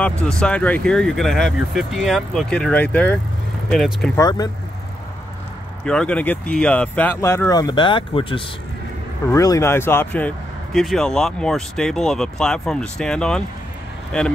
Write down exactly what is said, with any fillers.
Off to the side right here, you're going to have your fifty amp located right there in its compartment. You are going to get the uh, fat ladder on the back, which is a really nice option. It gives you a lot more stable of a platform to stand on.